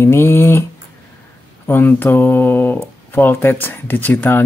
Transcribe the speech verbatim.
Ini untuk voltage digitalnya